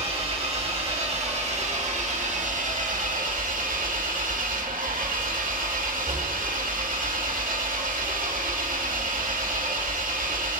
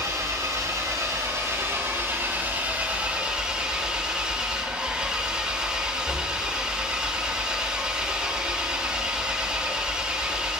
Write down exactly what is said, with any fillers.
(no speech)